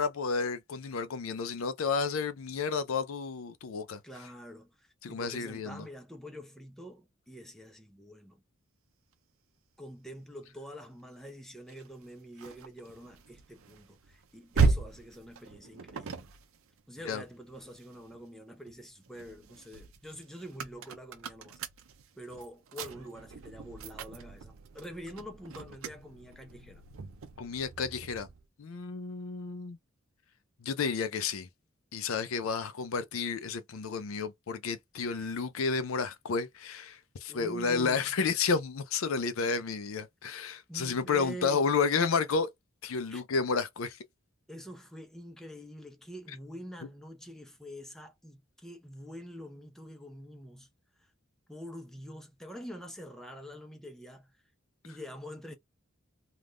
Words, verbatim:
para poder continuar comiendo, si no te vas a hacer mierda toda tu, tu boca. Claro. Si comes a seguir viendo. Mirás tu pollo frito y decías así, bueno, contemplo todas las malas decisiones que tomé en mi vida que me llevaron a este punto. Y eso hace que sea una experiencia increíble. O sea, yeah. tipo te pasó así con una, una comida, una experiencia así súper, no sé, yo soy, yo soy muy loco de la comida nomás, pero hubo algún lugar así que te haya volado la cabeza. Refiriéndonos puntualmente a comida callejera. Comida callejera. Mm, yo te diría que sí. Y sabes que vas a compartir ese punto conmigo porque Tío Luque de Morascue fue una de las experiencias más surrealistas de mi vida. O sea, si me preguntas un lugar que me marcó, Tío Luque de Morascue. Eso fue increíble. Qué buena noche que fue esa y qué buen lomito que comimos. Por Dios. ¿Te acuerdas que iban a cerrar la lomitería y llegamos entre